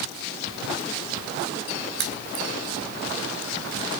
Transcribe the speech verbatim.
(no speech)